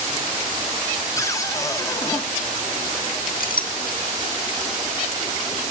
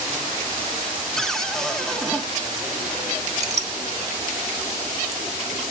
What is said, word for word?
(no speech)